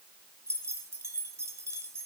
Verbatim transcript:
(no speech)